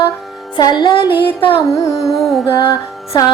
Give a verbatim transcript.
సల్లలితముగా